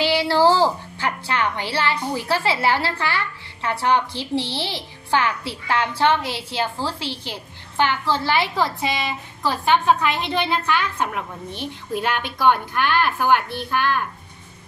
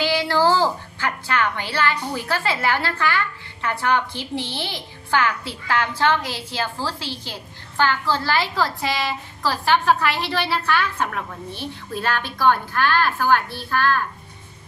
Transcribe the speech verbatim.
เมนูผัดฉ่าหอยลายของอุ๋ยก็เสร็จแล้วนะคะถ้าชอบคลิปนี้ฝากติดตามช่องเอเชียฟู้ดซีเคร็ตฝากกดไลค์กดแชร์กดซับสไครบ์ให้ด้วยนะคะสำหรับวันนี้อุ๋ยลาไปก่อนค่ะสวัสดีค่ะ